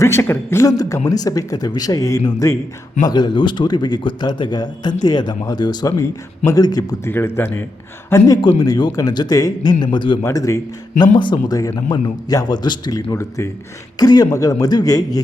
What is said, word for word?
ವೀಕ್ಷಕರೇ, ಇಲ್ಲೊಂದು ಗಮನಿಸಬೇಕಾದ ವಿಷಯ ಏನು ಅಂದರೆ, ಮಗಳ ಲವ್ ಸ್ಟೋರಿ ಬಗ್ಗೆ ಗೊತ್ತಾದಾಗ ತಂದೆಯಾದ ಮಹಾದೇವ ಸ್ವಾಮಿ ಮಗಳಿಗೆ ಬುದ್ಧಿ ಹೇಳಿದ್ದಾನೆ. ಅನ್ಯಕ್ಕೊಮ್ಮಿನ ಯುವಕನ ಜೊತೆ ನಿನ್ನ ಮದುವೆ ಮಾಡಿದರೆ ನಮ್ಮ ಸಮುದಾಯ ನಮ್ಮನ್ನು ಯಾವ ದೃಷ್ಟಿಯಲ್ಲಿ ನೋಡುತ್ತೆ? ಕಿರಿಯ ಮಗಳ ಮದುವೆಗೆ